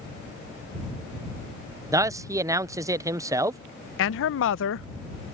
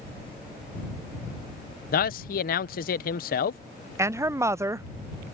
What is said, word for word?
Thus, he announces it himself. And her mother.